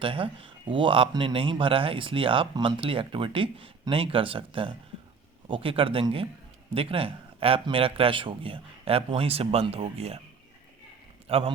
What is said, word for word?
है वो आपने नहीं भरा है, इसलिए आप मंथली एक्टिविटी नहीं कर सकते हैं। ओके कर देंगे। देख रहे हैं ऐप मेरा क्रैश हो गया, ऐप वहीं से बंद हो गया। अब हम